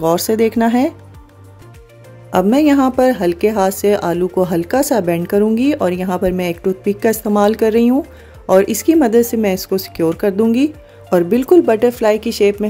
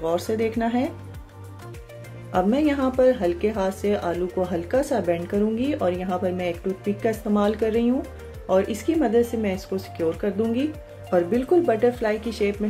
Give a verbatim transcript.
गौर से देखना है। अब मैं यहाँ पर हल्के हाथ से आलू को हल्का सा बेंड करूँगी और यहाँ पर मैं एक टूथपिक का इस्तेमाल कर रही हूँ और इसकी मदद से मैं इसको सिक्योर कर दूँगी और बिल्कुल बटरफ्लाई की शेप में